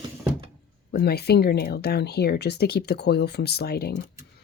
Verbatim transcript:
with my fingernail down here just to keep the coil from sliding.